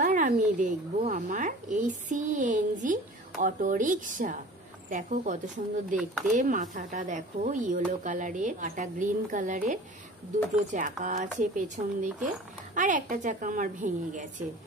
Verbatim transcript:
এবার আমি দেখবো আমার এই সিএনজি অটো রিক্সা। দেখো কত সুন্দর দেখতে, মাথাটা দেখো ইয়েলো কালারের, আটা গ্রিন কালারের, দুটো চাকা আছে পেছন দিকে, আর একটা চাকা আমার ভেঙে গেছে।